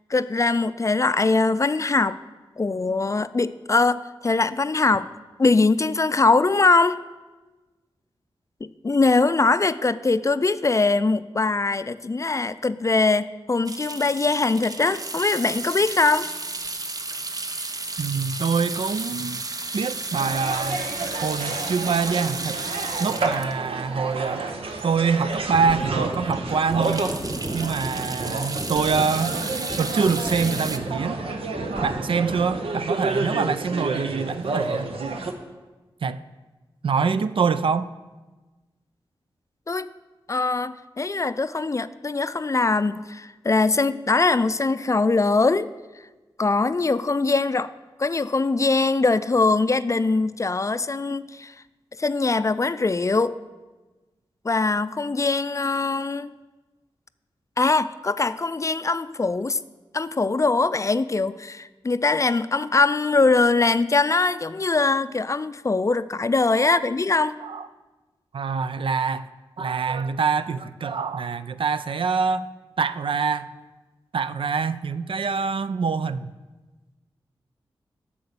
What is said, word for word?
Cực là một thể loại ờ, văn học của biểu, ờ, thể loại văn học biểu diễn trên sân khấu đúng không? Nếu nói về kịch thì tôi biết về một bài, đó chính là kịch về Hồn Trương Ba Gia Hàng Thịt đó, không biết bạn có biết không? Ừ, tôi cũng biết bài à, hồn chương ba gia hàng thịt. Lúc mà hồi à, tôi học cấp ba thì tôi có học qua thôi, nhưng mà tôi à, còn chưa được xem người ta biểu diễn. Bạn xem chưa? Bạn có thể, nếu mà bạn xem rồi thì bạn có thể dạ, nói giúp tôi được không? Tôi ờ, nếu như là tôi không nhớ tôi nhớ không làm là sân đó là một sân khấu lớn, có nhiều không gian rộng, có nhiều không gian đời thường, gia đình, chợ, sân sân nhà và quán rượu, và không gian ờ, à có cả không gian âm phủ, âm phủ đồ á bạn, kiểu người ta làm âm âm rồi, rồi làm cho nó giống như ờ, kiểu âm phủ rồi cõi đời á, bạn biết không? À, là là người ta biểu kịch là người ta sẽ ờ, tạo ra tạo ra những cái ờ, mô hình